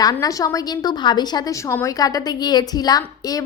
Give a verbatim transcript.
রান্নার সময় কিন্তু ভাবির সাথে সময় কাটাতে গিয়েছিলাম।